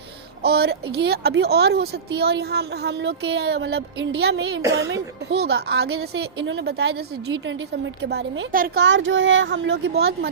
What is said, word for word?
और ये अभी और हो सकती है। और यहाँ हम लोग के मतलब इंडिया में एम्प्लॉयमेंट होगा आगे, जैसे इन्होंने बताया जैसे जी ट्वेंटी समिट के बारे में। सरकार जो है हम लोग की बहुत